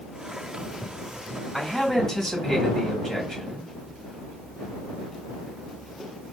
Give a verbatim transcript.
I have anticipated the objection.